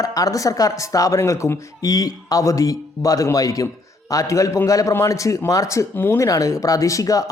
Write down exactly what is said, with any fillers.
അർദ്ധ സർക്കാർ സ്ഥാപനങ്ങൾക്കും ഈ അവധി ബാധകമായിരിക്കും. ആറ്റുകാൽ പൊങ്കാല പ്രമാണിച്ച് മാർച്ച് മൂന്നിനാണ് പ്രാദേശിക